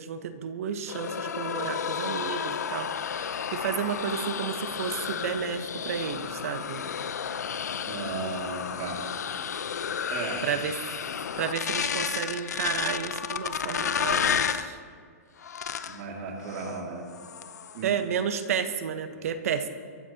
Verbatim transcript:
vão ter duas chances de comemorar com os amigos e tal. E fazer uma coisa assim como se fosse benéfico pra eles, sabe? Ah, tá. É. Pra ver, pra ver se eles conseguem encarar isso de uma forma mais natural, né? É, menos péssima, né? Porque é péssimo.